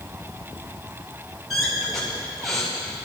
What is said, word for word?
(no speech)